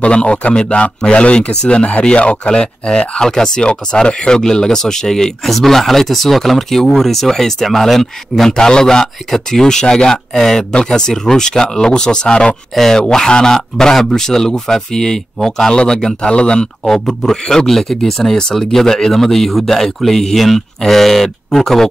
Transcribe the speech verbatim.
badan oo kamid ah magaalooyinka sida Nahariya oo kale halkaasi oo qasaare xoog leh laga soo sheegay Hezbollah xalayta sidoo kale markii ugu horeysay waxay isticmaaleen gantaalada Katyushaga ee dalkaasi Ruushka lagu soo saaro waxaana baraha bulshada lagu faafiyay muuqaalada gantaaladan oo burbur xoog leh ka geysanaya saldhigyada ciidamada Yahuudda ay ku leeyihiin dhulka